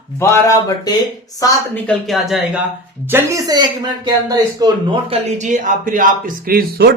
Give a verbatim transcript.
बारह बटे सात निकल के आ जाएगा। जल्दी से एक मिनट के अंदर इसको नोट कर लीजिए, आप फिर आप स्क्रीनशॉट